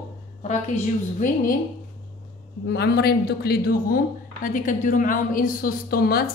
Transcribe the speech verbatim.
راه كيجيو زوينين معمرين بدوك لي دوغوم. هادي كديروا معاهم ان صوص طوماط